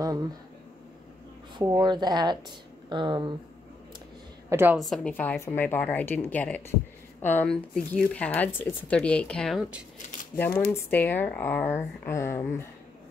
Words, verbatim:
um, for that um, one dollar seventy-five from my barter. I didn't get it. Um, the U pads, it's a thirty-eight count. Them ones there are um,